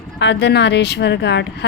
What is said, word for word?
Ardhanarishwar ghat